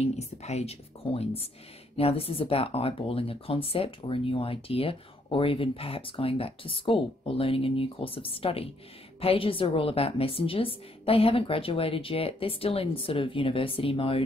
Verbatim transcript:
is the Page of Coins. Now this is about eyeballing a concept or a new idea, or even perhaps going back to school or learning a new course of study. Pages are all about messengers. They haven't graduated yet. They're still in sort of university mode.